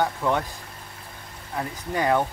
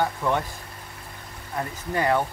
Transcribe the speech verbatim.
that price, and it's now